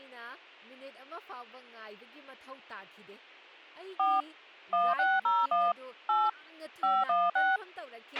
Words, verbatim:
ꯑꯩꯅ ꯃꯤꯅꯤꯠ ꯑꯃ ꯐꯥꯎꯕ ꯉꯥꯏꯕꯒꯤ ꯃꯊꯧ ꯇꯥꯈꯤꯗꯦ꯫ ꯑꯩꯒꯤ ꯔꯥꯏꯗ ꯕꯨꯀꯤꯡ ꯑꯗꯨ ꯌꯥꯝꯅ ꯊꯨꯅ ꯀꯟꯐꯥꯔꯝ ꯇꯧꯔꯛꯈꯤ!